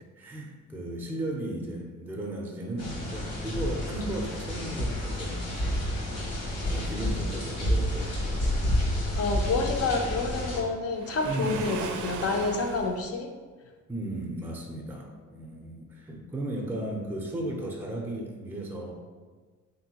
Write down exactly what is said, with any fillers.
그 실력이 이제 늘어나지는 않는데 그리고 큰거 잘 찾는 거 기분이 좀 어, 무엇인가 배우는 거는 참 좋은 일이에요. 나이에 상관없이. 음, 맞습니다. 음, 그러면 약간 그 수업을 더 잘하기 위해서